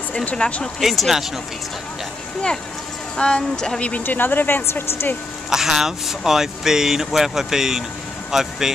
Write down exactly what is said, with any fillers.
It's International Peace International Day. International Peace Day, yeah. Yeah. And have you been doing other events for today? I have. I've been, where have I been? I've been